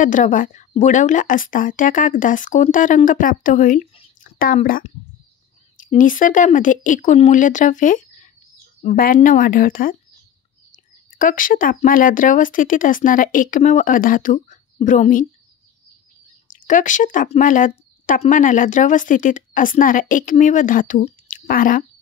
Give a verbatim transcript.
द्रवात बुडवला असता त्या कागदास कोणता रंग प्राप्त होईल? तांबडा. निसर्गामध्ये एकूण मूलद्रव्ये ब्याण्णव आढळतात. कक्ष तापमानाला द्रव स्थितीत असणारा एकमेव अधातू ब्रोमीन. कक्ष तापमानाला तापमानाला द्रव स्थितीत असणारा एकमेव धातू पारा.